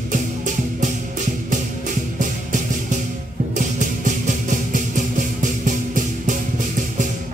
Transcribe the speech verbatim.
(no speech)